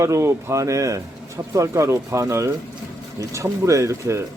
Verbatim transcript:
가루 반에 찹쌀가루 반을 이 찬물에 이렇게